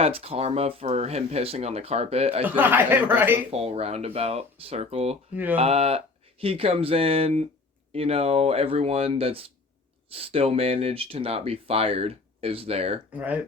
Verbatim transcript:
That's karma for him pissing on the carpet. I think, I think right? That's a full roundabout circle. Yeah. Uh, he comes in, you know, everyone that's still managed to not be fired is there. Right.